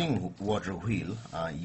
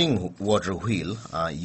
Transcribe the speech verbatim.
我只会了啊。